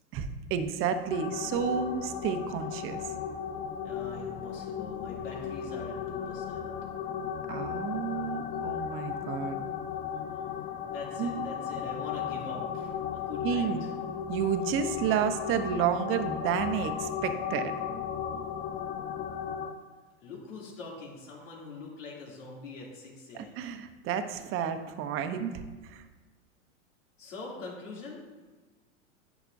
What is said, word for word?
Exactly. So stay conscious. Yeah, impossible. My batteries are at two percent. Oh, oh my god. That's it. That's it. I want to give up. A good night. Hey, you just lasted longer than I expected. Look who's talking. Someone who looked like a zombie at six a m. That's fair point. So, conclusion?